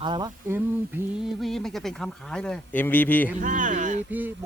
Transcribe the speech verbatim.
อะไรวะ เอ็ม พี วี ไม่จะเป็นคำขายเลย เอ็ม วี พี เอ็ม วี พี